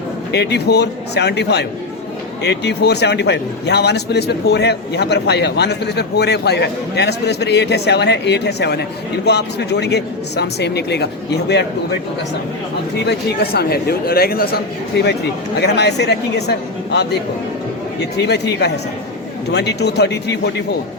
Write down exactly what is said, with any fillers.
Eighty four seventy five, eighty four seventy five. यहाँ one place पर four है, यहाँ पर फाइव है, वन प्लेस पर फोर है, फाइव है, टेन प्लेस पर एट है, सेवन है, एट है, सेवन है। इनको आप इसमें जोड़ेंगे, सम सेम निकलेगा। ये हो गया टू बाई टू का सम। अब थ्री बाई थ्री का सम है, regular some three by three. अगर हम ऐसे रखेंगे सर, आप देखो ये थ्री बाई थ्री का है sir, twenty two, thirty three, forty four.